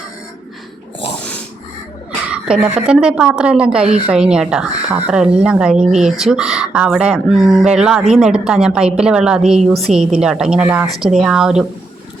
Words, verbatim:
പിന്നെ അപ്പം തന്നെ പാത്രമെല്ലാം കഴുകി കഴിഞ്ഞു കേട്ടോ. പാത്രം എല്ലാം കഴുകി വെച്ചു. അവിടെ വെള്ളം അതിൽ നിന്ന് എടുത്താൽ ഞാൻ പൈപ്പിലെ വെള്ളം അധികം യൂസ് ചെയ്തില്ല കേട്ടോ. ഇങ്ങനെ ലാസ്റ്റ് ആ ഒരു